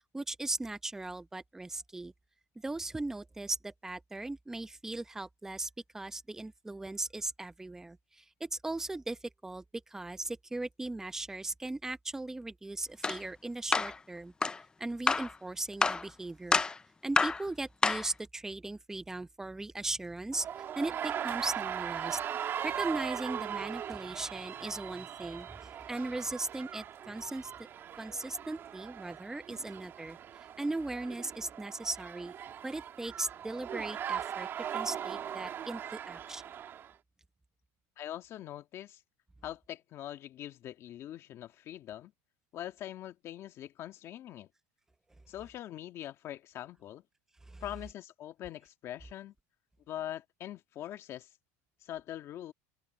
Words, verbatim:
which is natural but risky. Those who notice the pattern may feel helpless because the influence is everywhere. It's also difficult because security measures can actually reduce fear in the short term and reinforcing the behavior. And people get used to trading freedom for reassurance, and it becomes normalized. Recognizing the manipulation is one thing, and resisting it consist- consistently, rather, is another. And awareness is necessary, but it takes deliberate effort to translate that into action. I also notice how technology gives the illusion of freedom while simultaneously constraining it. Social media, for example, promises open expression but enforces subtle rules